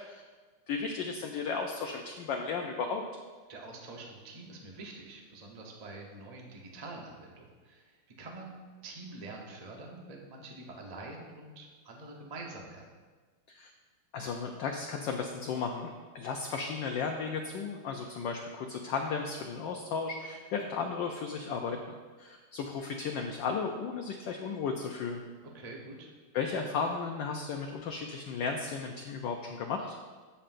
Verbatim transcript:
Wie wichtig ist denn dir der Austausch im Team beim Lernen überhaupt? Der Austausch im Team ist mir wichtig, besonders bei neuen digitalen Anwendungen. Wie kann man Teamlernen fördern, wenn manche lieber allein und andere gemeinsam lernen? Also das kannst du am besten so machen. Lass verschiedene Lernwege zu, also zum Beispiel kurze Tandems für den Austausch, während andere für sich arbeiten. So profitieren nämlich alle, ohne sich gleich unwohl zu fühlen. Okay, gut. Welche Erfahrungen hast du denn mit unterschiedlichen Lernstilen im Team überhaupt schon gemacht?